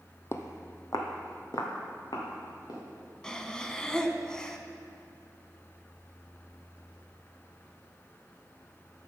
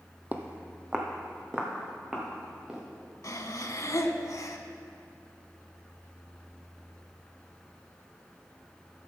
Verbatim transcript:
(no speech)